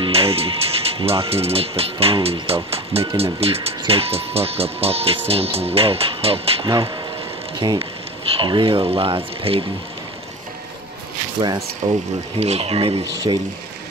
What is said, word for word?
Modi, rocking with the phones though, making a beat straight the fuck up off the Samsung. Whoa, oh, no, can't realize, baby. Glass over here, maybe shady.